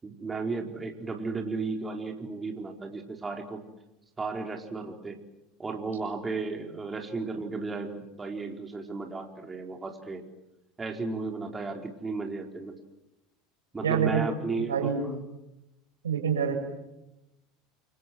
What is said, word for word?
मैं भी एक, एक डब्ल्यू डब्ल्यू ई वाली एक मूवी बनाता जिसमें सारे को सारे रेसलर होते, और वो वहां पे रेसलिंग करने के बजाय भाई एक दूसरे से मजाक कर रहे हैं, वो हंस रहे हैं। ऐसी मूवी बनाता यार, कितनी मजे आते मतलब। यार मतलब मैं लेकिन अपनी भाई, लेकिन डर